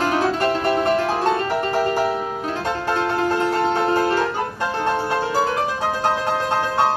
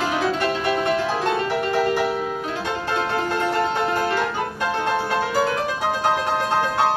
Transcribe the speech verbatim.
(no speech)